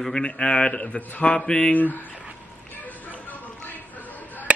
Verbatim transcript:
We're gonna add the topping.